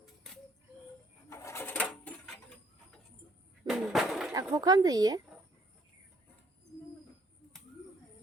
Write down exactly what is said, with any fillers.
Ừ, đã khô khăn gì vậy?